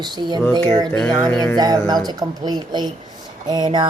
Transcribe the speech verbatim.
See him okay, there, thanks. The onions are melted completely, and uh,